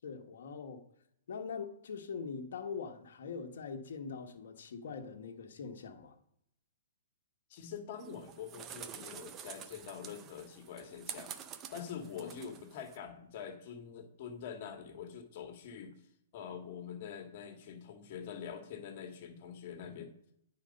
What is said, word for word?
是，哇哦，那那就是你当晚还有再见到什么奇怪的那个现象吗？其实当晚我不是没有在见到任何奇怪的现象，但是我就不太敢再蹲蹲在那里，我就走去呃我们的那一群同学在聊天的那一群同学那边，